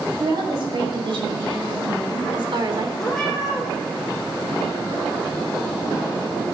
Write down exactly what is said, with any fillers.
We're not this great division um, as far as I can tell.